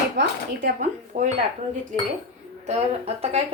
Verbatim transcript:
हे पहा इथे आपण पोहे लाटून घेतलेले. तर आता काय